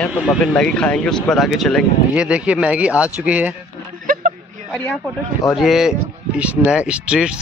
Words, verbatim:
तो muffin Maggi खाएंगे, उसके बाद आगे चलेंगे। ये देखिए मैगी आ चुकी है और यहाँ फोटो और ये इस नए स्ट्रीट